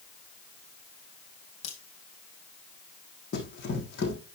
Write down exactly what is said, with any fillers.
(no speech)